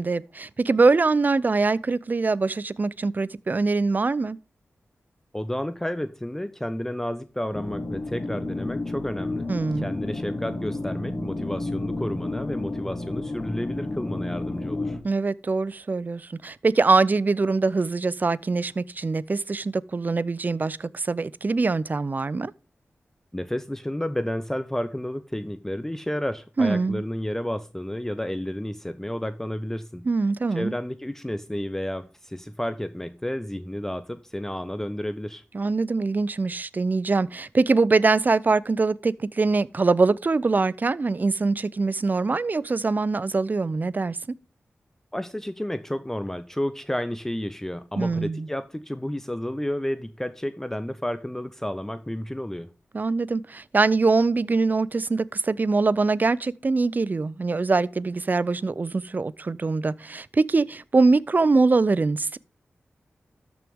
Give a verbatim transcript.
De peki böyle anlarda hayal kırıklığıyla başa çıkmak için pratik bir önerin var mı? Odağını kaybettiğinde kendine nazik davranmak ve tekrar denemek çok önemli. Hımm. Kendine şefkat göstermek motivasyonunu korumana ve motivasyonu sürdürülebilir kılmana yardımcı olur. Evet, doğru söylüyorsun. Peki acil bir durumda hızlıca sakinleşmek için nefes dışında kullanabileceğin başka kısa ve etkili bir yöntem var mı? Nefes dışında bedensel farkındalık teknikleri de işe yarar. Hımm. Ayaklarının yere bastığını ya da ellerini hissetmeye odaklanabilirsin. Hımm, tamam. Çevrendeki üç nesneyi veya sesi fark etmek de zihni dağıtıp seni ana döndürebilir. Anladım, ilginçmiş, deneyeceğim. Peki bu bedensel farkındalık tekniklerini kalabalıkta uygularken, hani, insanın çekinmesi normal mi yoksa zamanla azalıyor mu? Ne dersin? Başta çekinmek çok normal. Çoğu kişi aynı şeyi yaşıyor. Ama pratik Hımm. yaptıkça bu his azalıyor ve dikkat çekmeden de farkındalık sağlamak mümkün oluyor. Anladım. Yani yoğun bir günün ortasında kısa bir mola bana gerçekten iyi geliyor. Hani özellikle bilgisayar başında uzun süre oturduğumda. Peki bu mikro molaların